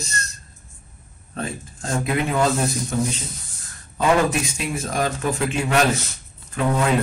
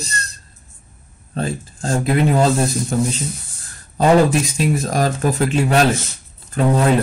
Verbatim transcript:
right? I have given you all this information. All of these things are perfectly valid from Euler.